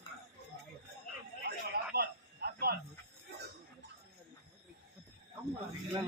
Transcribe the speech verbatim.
Last one. Last one.